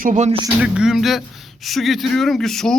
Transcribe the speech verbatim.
Sobanın üstünde güğümde su getiriyorum ki soğuk